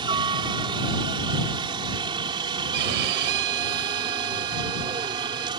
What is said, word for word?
(no speech)